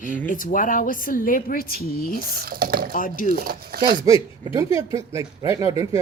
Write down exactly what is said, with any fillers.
Mm-hmm. It's what our celebrities are doing. Guys, wait, but don't we have, like, right now, don't we have